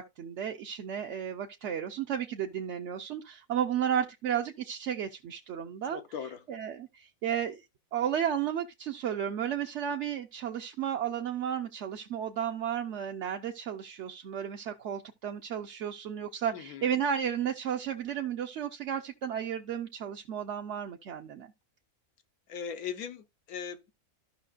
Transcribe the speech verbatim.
vaktinde işine, eee, vakit ayırıyorsun. Tabii ki de dinleniyorsun ama bunlar artık birazcık iç içe geçmiş durumda. Çok doğru. Eee, eee, olayı anlamak için söylüyorum. Böyle, mesela bir çalışma alanın var mı? Çalışma odan var mı? Nerede çalışıyorsun? Böyle, mesela koltukta mı çalışıyorsun yoksa Hı hı. evin her yerinde çalışabilirim mi diyorsun yoksa gerçekten ayırdığın bir çalışma odan var mı kendine? Eee, evim, eee